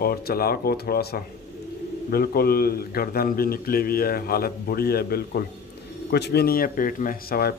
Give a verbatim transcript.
और चालाक हो थोड़ा सा, बिल्कुल गर्दन भी निकली हुई है, हालत बुरी है, बिल्कुल कुछ भी नहीं है पेट में सवाए